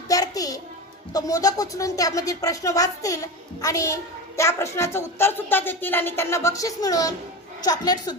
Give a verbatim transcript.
विद्यार्थी तो मोदक उचलून त्यामधील प्रश्न वाचतील आणि त्या प्रश्नाचं उत्तर सुद्धा देतील आणि त्यांना बक्षीस मिळून चॉकलेट सुद्धा